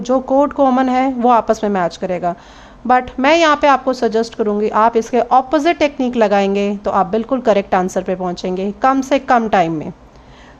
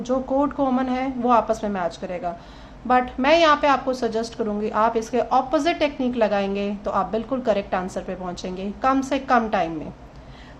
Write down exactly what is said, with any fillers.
जो code common है वो आपस में मैच करेगा। बट मैं यहाँ पे आपको सजेस्ट करूँगी आप इसके ऑपोजिट टेक्निक लगाएंगे तो आप बिल्कुल करेक्ट आंसर पे पहुँचेंगे कम से कम टाइम में।